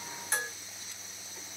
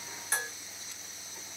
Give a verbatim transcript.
(no speech)